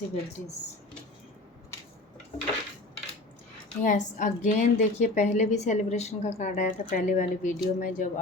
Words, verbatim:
Possibilities. Yes again देखिए, पहले भी सेलिब्रेशन का कार्ड आया था पहले वाली वीडियो में, जब